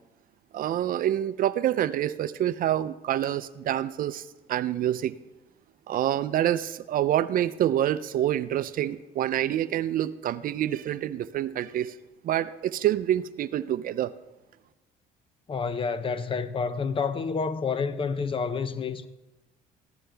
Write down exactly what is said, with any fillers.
Uh, in tropical countries, festivals have colors, dances, and music. Uh, that is uh, what makes the world so interesting. One idea can look completely different in different countries, but it still brings people together. Oh, yeah, that's right, Parth. And talking about foreign countries always makes